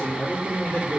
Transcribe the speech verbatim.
everything